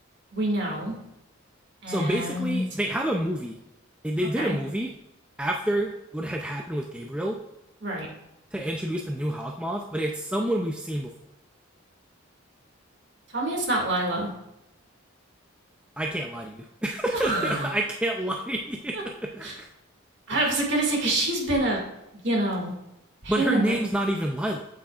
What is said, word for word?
We know, So basically, and they have a movie. They, they did a okay. movie after what had happened with Gabriel Right. to introduce the new Hawkmoth, but it's someone we've seen before. Tell me it's not Lila. I can't lie to you. I can't lie to you. I was gonna say, because she's been a, you know... But her name's not even Lila.